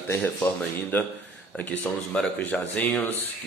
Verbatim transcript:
Tem reforma ainda. Aqui são os maracujazinhos.